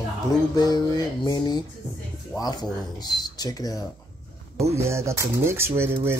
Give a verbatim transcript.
Blueberry mini waffles. Check it out. Oh yeah, I got the mix ready, ready.